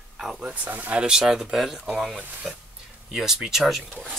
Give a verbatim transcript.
outlets on either side of the bed, along with the U S B charging ports.